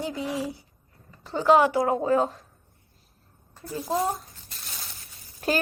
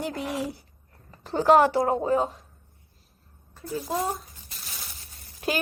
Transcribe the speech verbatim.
입이 불가하더라고요. 그리고